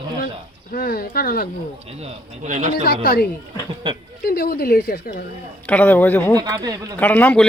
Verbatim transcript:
কাটা দেবো কাটার নাম